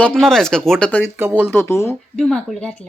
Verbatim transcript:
स्वप्न आहेस का? खोटं तर इतकं बोलतो तू. धुमाकूळ घातला.